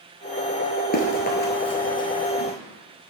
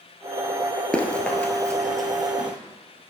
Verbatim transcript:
(no speech)